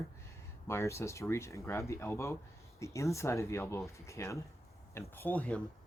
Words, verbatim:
Myers says to reach and grab the elbow, the inside of the elbow if you can, and pull him